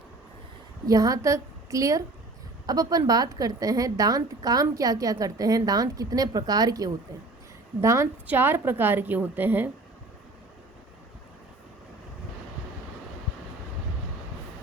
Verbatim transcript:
यहाँ तक क्लियर। अब अपन बात करते हैं दांत काम क्या क्या करते हैं, दांत कितने प्रकार के होते हैं। दांत चार प्रकार के होते हैं।